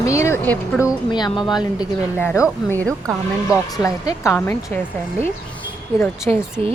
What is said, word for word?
మీరు ఎప్పుడు మీ అమ్మ వాళ్ళ ఇంటికి వెళ్ళారో మీరు కామెంట్ బాక్స్లో అయితే కామెంట్ చేసేయండి. ఇది వచ్చేసి